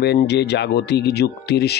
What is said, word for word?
যে জাগতিক যুক্তির